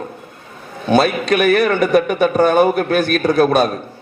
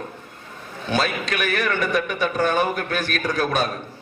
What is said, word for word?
மைக்கிலேயே ரெண்டு தட்டு தட்டுற அளவுக்கு பேசிக்கிட்டு இருக்க கூடாது.